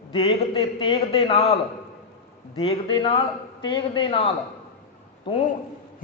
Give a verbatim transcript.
ਦੇਗ ਤੇ ਤੇਗ ਦੇ ਨਾਲ, ਦੇਗ ਦੇ ਨਾਲ ਤੇਗ ਦੇ ਨਾਲ ਤੂੰ